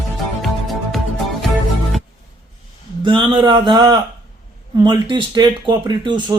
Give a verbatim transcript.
Dnyanradha multi state cooperative